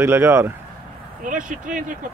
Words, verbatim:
Legal. Lo lasci tre entri qua.